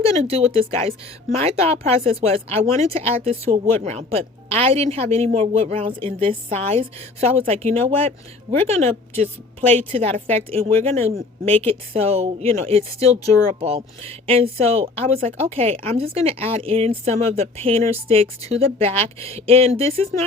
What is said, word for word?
I'm going to do with this, guys. My thought process was I wanted to add this to a wood round, but I didn't have any more wood rounds in this size. So I was like, you know what? We're going to just play to that effect, and we're going to make it so, you know, it's still durable. And so I was like, okay, I'm just going to add in some of the painter sticks to the back. And this is not